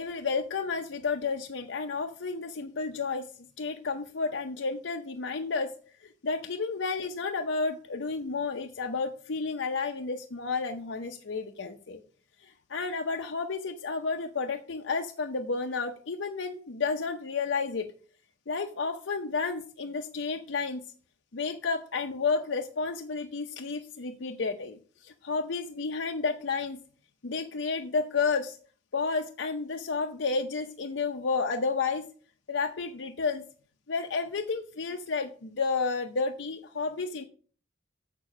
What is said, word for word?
They will welcome us without judgment and offering the simple joys, state comfort, and gentle reminders that living well is not about doing more, it's about feeling alive in the small and honest way, we can say. And about hobbies, it's about protecting us from the burnout, even when does not realize it. Life often runs in the straight lines. Wake up and work responsibility sleeps repeatedly. Hobbies behind that lines, they create the curves, pause, and the soft edges in the wo- otherwise rapid returns. Where everything feels like the dirty hobbies